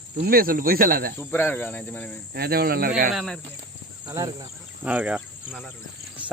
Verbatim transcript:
உண்மையை சொல்லு, போய் சொல்லாத. சூப்பரா இருக்கா? நிஜமாலுமே நிஜமாலும் நல்லா இருக்கா? நல்லா இருக்கா? நல்லா இருக்கா? நல்லா இருக்கு.